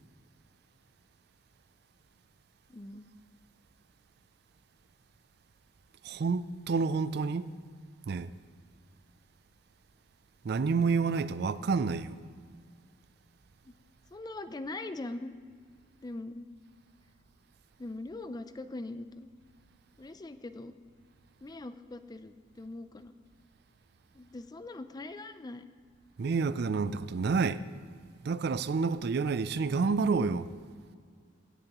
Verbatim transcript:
本当の本当にねえ、何も言わないと分かんないよ。そんなわけないじゃん。でもでも亮が近くにいると嬉しいけど迷惑かかってるって思うから。でそんなの耐えられない。迷惑だなんてことない。だからそんなこと言わないで一緒に頑張ろうよ。